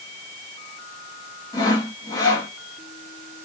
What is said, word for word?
(no speech)